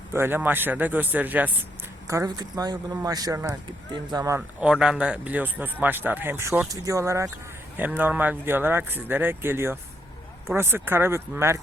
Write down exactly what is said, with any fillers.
böyle maçları da göstereceğiz. Karabük İdman Yurdu'nun maçlarına gittiğim zaman oradan da biliyorsunuz maçlar hem short video olarak hem normal video olarak sizlere geliyor. Burası Karabük merkez.